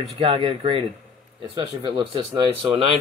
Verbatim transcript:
You gotta get it graded, especially if it looks this nice. So a nine